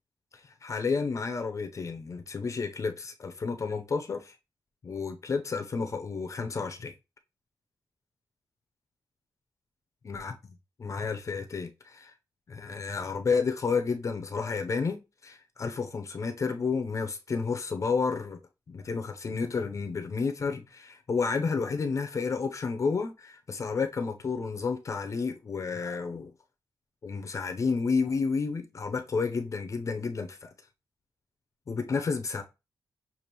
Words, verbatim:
حاليا معايا عربيتين ميتسوبيشي اكليبس ألفين وتمنتاشر واكليبس ألفين وخمسة وعشرين. مع... معايا الفئتين. آه، العربية دي قوية جدا بصراحة، ياباني. ألف وخمسمية تربو، مية وستين هورس باور، ميتين وخمسين نيوتن بير متر. هو عيبها الوحيد انها فقيرة اوبشن جوه، بس العربية كموتور ونظام تعليق و... ومساعدين وي وي وي وي العربية قوية جدا جدا جدا في فئتها، وبتنافس بسعر.